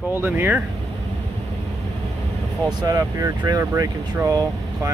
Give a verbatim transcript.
Cold in here. The full setup here, trailer brake control, climate